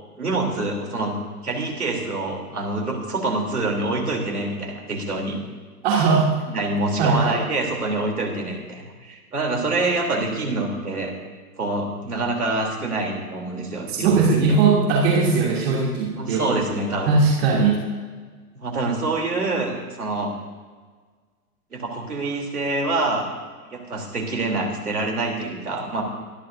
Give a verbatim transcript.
荷物、その、キャリーケースを、あの、ろ外の通路に置いといてね、みたいな、適当に。あ内に持ちあ、込まないで、はいはい。外に置いといてね、みたいな。まあなんかそれやっぱできんのって、こう、なかなか少ないと思うんですよ。いろん、そうです。日本だけですよね、正直言って。そうですね、多分。確かに。まあ多分そういう、その、やっぱ国民性は、やっぱ捨てきれない、捨てられないというか、まあ